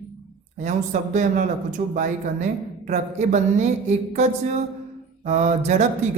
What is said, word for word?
અહીંયા હું શબ્દો એમના લખું છું, બાઇક અને ટ્રક, એ બંને એક જ ઝડપથી